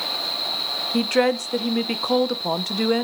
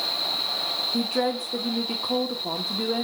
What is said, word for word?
He dreads that he may be called upon to do anything.